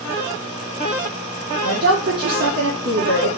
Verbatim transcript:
Now, don't put yourself in a fever.